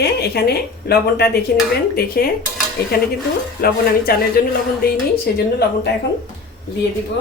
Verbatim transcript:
এখানে লবণটা দেখে নেবেন। দেখে এখানে কিন্তু লবণ আমি চালের জন্য লবণ দিইনি, সেই জন্য লবণটা এখন দিয়ে দিব।